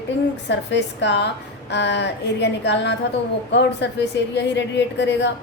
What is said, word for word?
Radiating surface का area निकालना था तो वो कर्व्ड सरफेस एरिया ही रेडिएट करेगा।